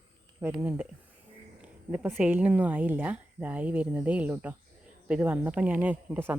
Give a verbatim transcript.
വരുന്നുണ്ട്. ഇതിപ്പോൾ സെയിലിനൊന്നും ആയില്ല, ഇതായി വരുന്നതേ ഉള്ളൂ കേട്ടോ. അപ്പോൾ ഇത് വന്നപ്പോൾ ഞാൻ എൻ്റെ